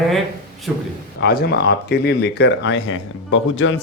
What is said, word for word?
हैं। शुक्रिया। आज हम आपके लिए लेकर आए हैं बहुजन